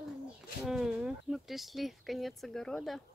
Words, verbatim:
Мы пришли в конец огорода.